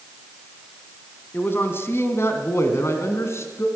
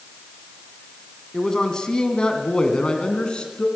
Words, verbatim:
It was on seeing that boy that I understood